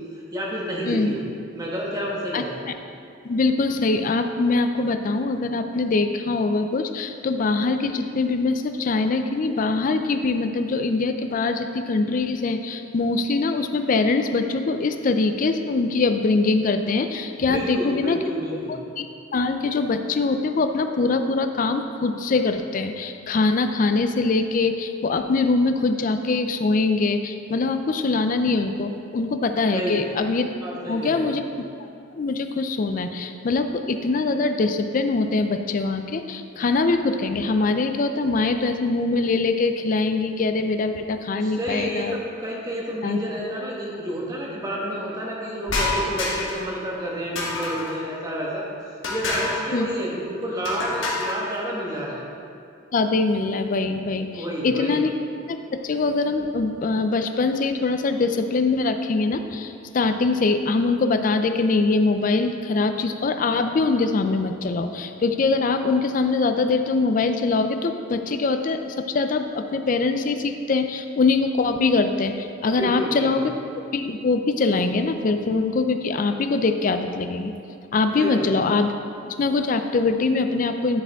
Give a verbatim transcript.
या फिर नहीं देखी है? हुँ। मैं गलत कह रहा हूँ, सही कह रहा हूँ? अच्छा, बिल्कुल सही। आप मैं आपको बताऊँ, अगर आपने देखा होगा कुछ, तो बाहर के जितने भी, मैं सिर्फ चाइना की नहीं, बाहर की भी, मतलब जो इंडिया के बाहर जितनी कंट्रीज हैं, मोस्टली ना उसमें पेरेंट्स बच्चों को इस तरीके से उनकी अपब्रिंगिंग करते हैं कि आप बिल्कुल देखोगे ना कि बिल्कुल वो बिल्कुल। तीन साल के जो बच्चे होते हैं वो अपना पूरा पूरा काम खुद से करते हैं। खाना खाने से लेके वो अपने रूम में खुद जाके सोएंगे, मतलब आपको सुलाना नहीं है उनको। उनको पता है सही कि है, अब ये ये बात हो सही गया, कह रहे मुझे हैं। मुझे खुद सोना है। मतलब वो इतना ज़्यादा डिसिप्लिन होते हैं बच्चे वहाँ के। खाना भी खुद खाएंगे। हमारे यहाँ क्या होता है, माएँ तो ऐसे मुंह में ले लेके खिलाएंगी कि अरे मेरा बेटा खा नहीं सही है, ये पाएगा। सब कहीं कहीं ये सब नेचर रहता है ना, कि जो होता है ना कि भारत में होता है ना, कि लोग कहते हैं कि बच्चे संभल कर कर रहे हैं, कुछ लोग नहीं, ऐसा वैसा। ये सारी चीज़ें हम्म, वही है कि उनको लाड़ दुलार ज़्यादा मिल जा रहा है। ज़्यादा ही मिल रहा है, वही वही। वही इतना वही। नहीं, बच्चे को अगर हम अ, बचपन से ही थोड़ा सा डिसिप्लिन में रखेंगे ना, स्टार्टिंग से ही हम उनको बता दें कि नहीं, ये मोबाइल खराब चीज़, और आप भी उनके सामने मत चलाओ। क्योंकि अगर आप उनके सामने ज़्यादा देर तक मोबाइल चलाओगे तो बच्चे क्या होते हैं, सबसे ज़्यादा अपने पेरेंट्स से ही सीखते हैं, उन्हीं को कॉपी करते हैं। अगर आप बिल्कुल बिल्कुल। चलाओगे तो वो भी वो भी चलाएंगे ना फिर फिर उनको, क्योंकि आप ही को देख के आदत लगेगी। आप भी मत बिल्कुल चलाओ, बिल्कुल। आप कुछ ना कुछ एक्टिविटी में अपने आप को